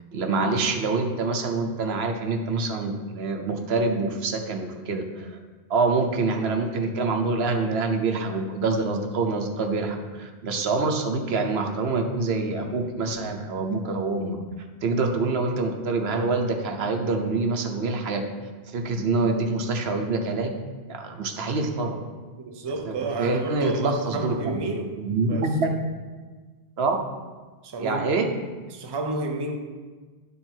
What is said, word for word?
لا معلش، لو انت مثلا وانت انا عارف ان انت مثلا مغترب وفي سكن وفي كده، اه ممكن احنا لا ممكن نتكلم عن دور الاهل ان الاهل بيلحقوا، قصدي الاصدقاء وان الاصدقاء بيلحقوا. بس عمر الصديق يعني مع احترامه يكون زي ابوك مثلا او ابوك او امك. تقدر تقول لو انت مغترب هل والدك ه- هيقدر انه يجي مثلا ويلحقك فكره انه يديك مستشفى او يجيب لك علاج؟ يعني مستحيل طبعا. بالظبط اه، على اعتبار فهنا ان هم يتلخص الصحاب دور الاهل. مهمين بس. اه، عشان يعني هم ايه؟ الصحاب مهمين